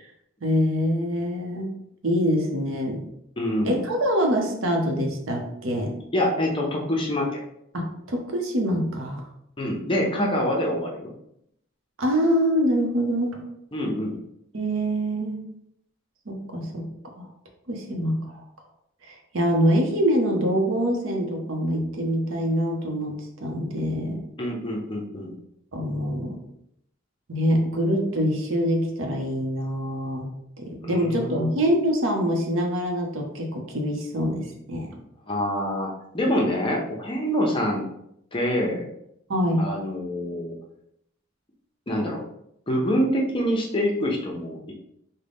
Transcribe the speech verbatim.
へえ、いいですね。え、うん。香川がスタートでしたっけ？いや、えっと、徳島県。あ、徳島か。うん。で、香川で終わるよ。ああ、なるほど。うんうん。えー、そっかそっか。徳島からか。いや、あの、愛媛の道後温泉とかも行ってみたいなと思ってたんで、うんうんうんうん。あもう、ね、ぐるっと一周できたらいいなっていう。うでもちょっと、ーん。遍路さんもしながらだと結構厳しそうですね。ああ、でもね、お遍路さんって、はい。あのーなんだろう、部分的にしていく人もい